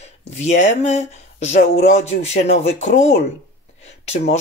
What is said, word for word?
Wiemy, że urodził się nowy król. Czy może